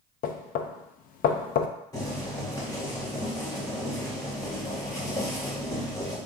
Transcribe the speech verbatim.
(no speech)